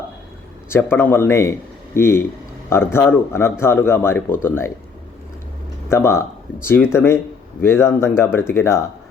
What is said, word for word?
చెప్పడం వల్లనే ఈ అర్థాలు అనర్థాలుగా మారిపోతున్నాయి. తమ జీవితమే వేదాంతంగా బ్రతికిన